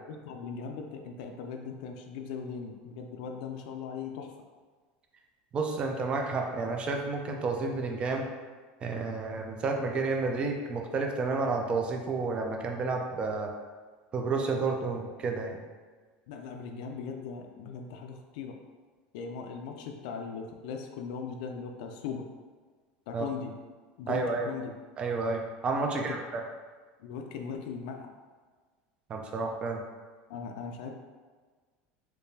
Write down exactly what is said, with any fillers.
طب الجيران انت انت انت بجد انت مش هتجيب زيه تاني بجد، الواد ده ما شاء الله عليه تحفه. بص انت معاك حق، يعني انا شايف ممكن توظيف بلينجهام آه، من ساعه ما جه ريال مدريد مختلف تماما عن توظيفه لما كان بيلعب آه، في بروسيا دورتموند كده يعني. لا لا بلينجهام بجد بجد حاجه خطيره. يعني ما- الماتش بتاع الكلاسيكو اللي هو مش ده اللي هو بتاع السوبر بتاع اه كوندي، الجون ايوه بتاع ايوه كوندي. ايوه ايوه عمل ماتش جامد الواد فعلا. الواد كان واكل الملعب. لا، بصراحه فعلا. انا انا مش عارف.